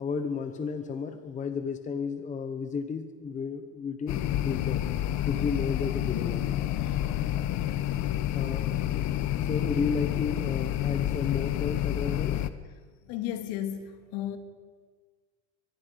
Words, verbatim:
avoid monsoon and summer, while the best time is uh, visit is wi- between winter, between November to December. Uh, so would you like to uh, add some more points about this? Uh, yes, yes. Uh,